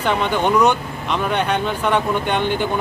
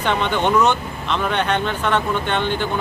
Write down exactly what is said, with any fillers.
আমাদের অনুরোধ আপনারা হেলমেট ছাড়া কোনো তেল নিতে কোনো